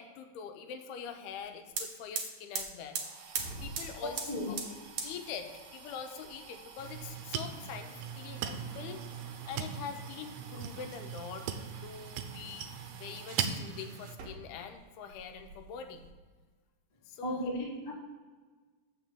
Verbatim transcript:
head to toe. Even for your hair, it's good for your skin as well. People also eat it. People also eat it because it's so scientifically helpful and it has been proven a lot to be very much soothing for skin and for hair and for body. So, Okay.